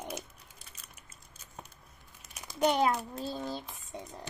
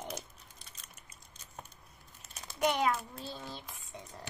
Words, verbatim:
Okay. There, we need scissors.